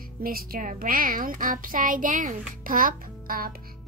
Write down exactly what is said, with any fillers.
Mister Brown upside down. Pop up